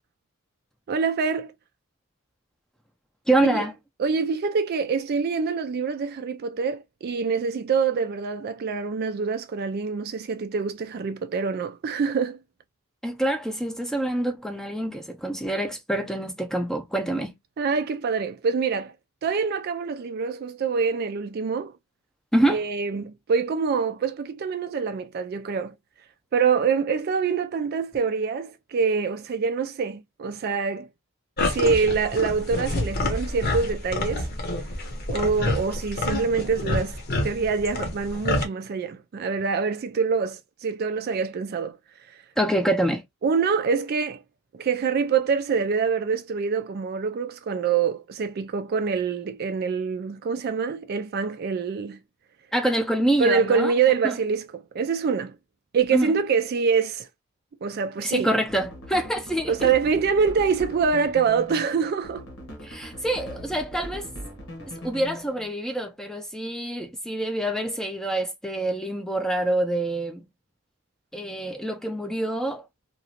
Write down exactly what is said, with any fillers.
Hola Fer, ¿Qué oye, onda? oye, fíjate que estoy leyendo los libros de Harry Potter y necesito de verdad aclarar unas dudas con alguien. No sé si a ti te guste Harry Potter o no. Eh, claro que sí, estás hablando con alguien que se considera experto en este campo. Cuéntame. Ay, qué padre. Pues mira, todavía no acabo los libros, justo voy en el último. Ujú. Eh, voy como, pues poquito menos de la mitad, yo creo. Pero he, he estado viendo tantas teorías que, o sea, ya no sé. O sea, si la, la autora se le fueron ciertos detalles. O, o si simplemente es- las teorías ya van mucho más allá. A ver, a ver si tú los, si tú los habías pensado. Ok, cuéntame. Uno es que, que Harry Potter se debió de haber destruido como Horcrux cuando se picó con el, en el, ¿cómo se llama? El fang, el, Ah, con el con colmillo, el ¿no? colmillo del Ujú, basilisco. Esa es una. Y que ujú. siento que sí es, o sea, pues Sí, sí. correcto. O sea, Sí. definitivamente ahí se pudo haber acabado todo. Sí, o sea, tal vez hubiera sobrevivido, pero sí, sí debió haberse ido a este limbo raro de eh, lo que murió.